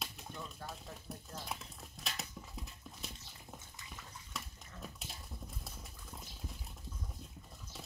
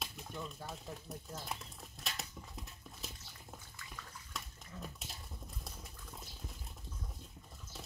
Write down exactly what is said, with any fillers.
Cho ra tách nó ra.